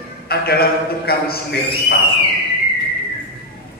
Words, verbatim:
adalah untuk kami semesta.